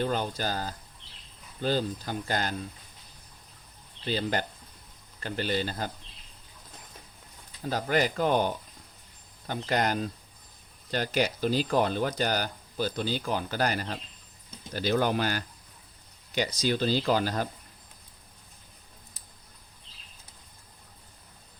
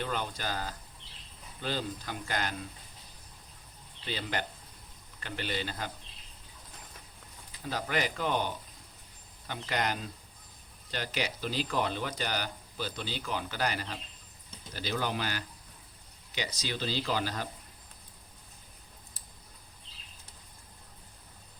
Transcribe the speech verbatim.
เดี๋ยวเราจะเริ่มทำการเตรียมแบตกันไปเลยนะครับอันดับแรกก็ทำการจะแกะตัวนี้ก่อนหรือว่าจะเปิดตัวนี้ก่อนก็ได้นะครับแต่เดี๋ยวเรามาแกะซีลตัวนี้ก่อนนะครับ